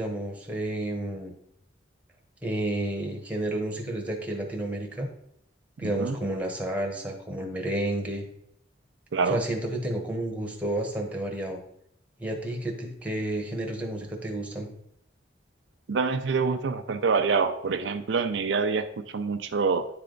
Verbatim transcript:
digamos, em, eh, géneros musicales de aquí en Latinoamérica, digamos Ujú, como la salsa, como el merengue. O sea, claro. siento que tengo como un gusto bastante variado. ¿Y a ti qué, te- qué géneros de música te gustan? También soy de gustos bastante variados. Por ejemplo, en mi día a día escucho mucho